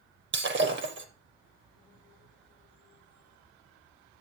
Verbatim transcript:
(no speech)